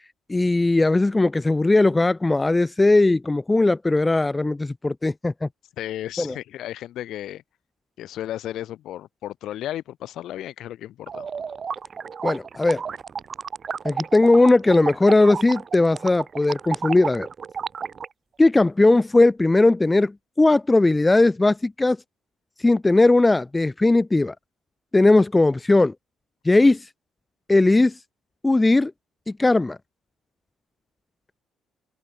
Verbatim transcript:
Y a veces como que se aburría, lo jugaba como A D C y como jungla, pero era realmente soporte. Sí, sí, Bueno, hay gente que, que suele hacer eso por, por trolear y por pasarla bien, que es lo que importa. bueno, a ver. Aquí tengo uno que a lo mejor ahora sí te vas a poder confundir. A ver. ¿Qué campeón fue el primero en tener cuatro habilidades básicas sin tener una definitiva? Tenemos como opción Jace, Elise, Udyr y Karma.